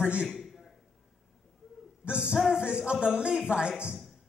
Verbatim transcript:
for you. The service of the Levites